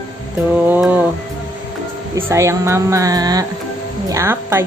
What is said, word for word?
Tuh, si sayang mama. Ini apa